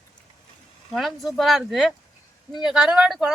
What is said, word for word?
குழம்பு சூப்பராக இருக்குது. நீங்கள் கருவாடு குழம்பு